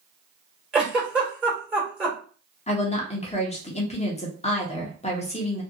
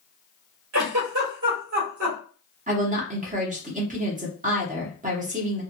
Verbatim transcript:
I will not encourage the impudence of either by receiving